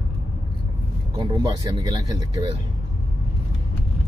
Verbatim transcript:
con rumbo hacia Miguel Ángel de Quevedo.